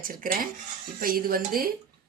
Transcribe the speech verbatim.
வச்சிருக்கிறேன். இப்போ இது வந்து